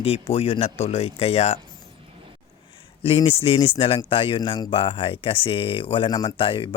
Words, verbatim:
Hindi po yun natuloy, kaya linis-linis na lang tayo ng bahay kasi wala naman tayo iba